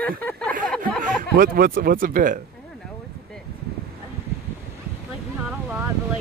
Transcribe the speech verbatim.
what what's what's a bit? I don't know. What's a bit? Like not a lot, but like.